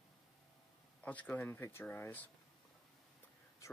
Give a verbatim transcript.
I'll just go ahead and picture eyes.